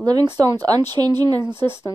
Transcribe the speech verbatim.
Livingstone's unchanging and consistent